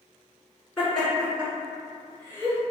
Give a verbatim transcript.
(no speech)